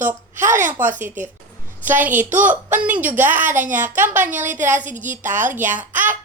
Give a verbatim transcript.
untuk hal yang positif. Selain itu, penting juga adanya kampanye literasi digital yang